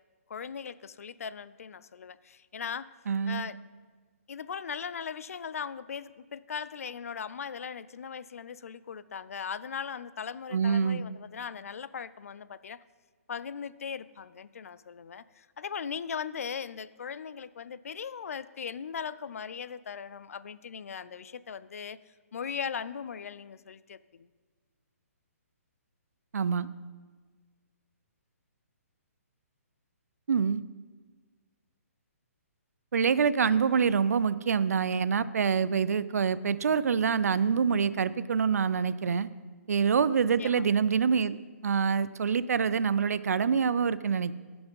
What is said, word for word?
குழந்தைகளுக்கு சொல்லி தரணுன்ட்டு நான் சொல்லுவேன். ஏன்னா இது போல நல்ல நல்ல விஷயங்கள் தான் அவங்க பிற்காலத்துல என்னோட அம்மா இதெல்லாம் எனக்கு சின்ன வயசுல இருந்தே சொல்லி கொடுத்தாங்க. அதனால அந்த தலைமுறை தலைமுறை வந்து பாத்தீங்கன்னா அந்த நல்ல பழக்கம் வந்து பாத்தீங்கன்னா பகிர்ந்துட்டே இருப்பாங்கன்ட்டு நான் சொல்லுவேன். அதே போல நீங்க வந்து இந்த குழந்தைங்களுக்கு வந்து பெரியவங்களுக்கு எந்த அளவுக்கு மரியாதை தரணும் அப்படின்ட்டு நீங்க அந்த விஷயத்த வந்து மொழியால் அன்பு மொழியால் நீங்க சொல்லிட்டு இருப்பீங்க? ஆமா. ம். பிள்ளைகளுக்கு அன்பு மொழி ரொம்ப முக்கியம் தான். ஏன்னா, பெ இப்ப இது கொ பெற்றோர்கள் தான் அந்த அன்பு மொழிய கற்பிக்கணும்னு நான் நினைக்கிறேன். ஏதோ விதத்தில நிச்சயமா. தினம் தினம் எ ஆ சொல்லி தர்றது நம்மளுடைய கடமையாவும் இருக்குன்னு நினைக்கிறேன்.